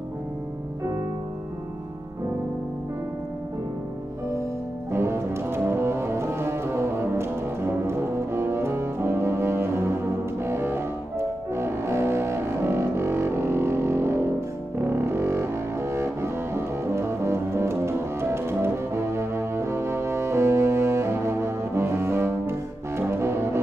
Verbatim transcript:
(no speech)